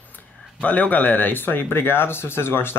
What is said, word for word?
Valeu, galera. É isso aí. Obrigado. Se vocês gostaram,